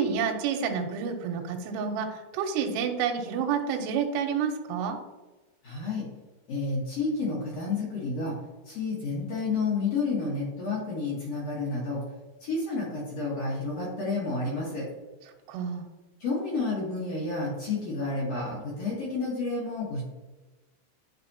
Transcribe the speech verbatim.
や小さなグループの活動が都市全体に広がった事例ってありますか？はい、えー地域の花壇作りが市全体の緑のネットワークにつながるなど、小さな活動が広がった例もあります。そっか。興味のある分野や地域があれば、具体的な事例もご